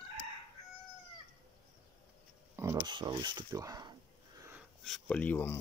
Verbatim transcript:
Роса выступила с поливом.